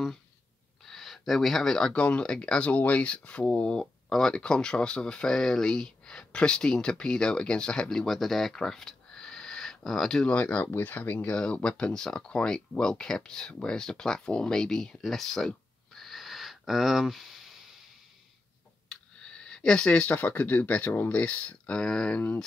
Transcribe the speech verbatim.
there we have it. I've gone, as always, for, I like the contrast of a fairly pristine torpedo against a heavily weathered aircraft. Uh, I do like that with having uh, weapons that are quite well kept, whereas the platform maybe less so. Um, yes, there's stuff I could do better on this, and